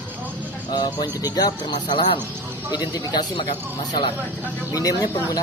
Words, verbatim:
Uh, poin ketiga, permasalahan, identifikasi masalah. Minimnya penggunaan